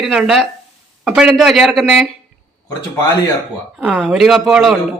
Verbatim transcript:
വരുന്നുണ്ട്. അപ്പോഴെന്തുവാ ചേർക്കുന്നേ? കുറച്ച് പാല് ചേർക്കുക. ആ, ഒരു കപ്പോളം ഉണ്ട്.